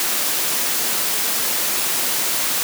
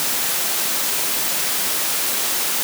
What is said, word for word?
(no speech)